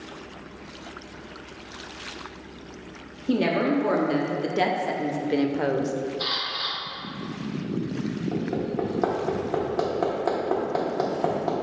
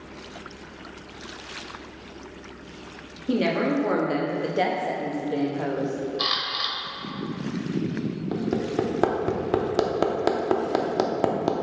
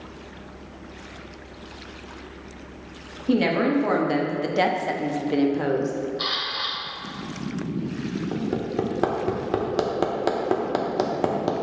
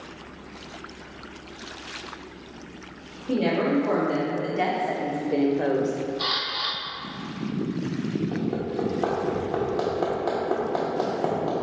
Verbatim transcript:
He never informed them that the death sentence had been imposed.